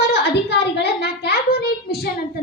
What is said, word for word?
ಅಧಿಕಾರಿಗಳನ್ನ cabinet mission ಅಂತ